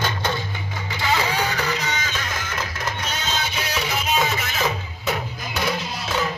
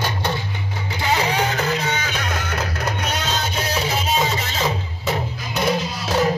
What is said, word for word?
(no speech)